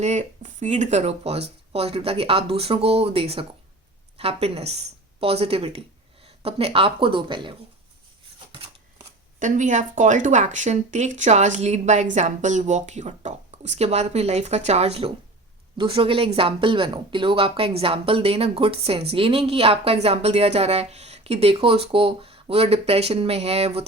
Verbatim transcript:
Feed करो positive, ताकि आप दूसरों को दे सको हैप्पीनेस, पॉजिटिविटी। तो अपने आप को दो पहले वो। Then we have call to action, take charge, lead by example, walk your talk. उसके बाद अपनी लाइफ का चार्ज लो, दूसरों के लिए एग्जाम्पल बनो, कि लोग आपका एग्जाम्पल दें ना गुड सेंस। ये नहीं कि आपका एग्जाम्पल दिया जा रहा है कि देखो उसको, वो तो डिप्रेशन में है, वो